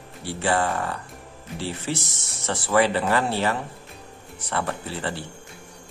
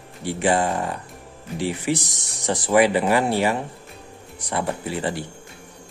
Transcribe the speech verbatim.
giga device sesuai dengan yang sahabat pilih tadi.